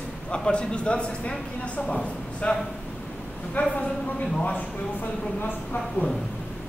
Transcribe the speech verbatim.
a partir dos dados que vocês têm aqui nessa base, certo? Eu quero fazer um prognóstico, eu vou fazer um prognóstico para quando?